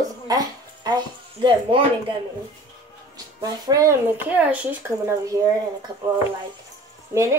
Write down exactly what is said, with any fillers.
I, I, good morning, good morning. My friend Makira, she's coming over here in a couple of like minutes.